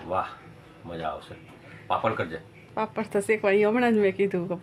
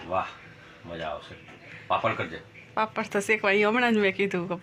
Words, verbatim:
વાહ મજા આવશે. પાપડ કરજે. પાપડ તો શેકવા એ હમણાં જ મેં કીધું કે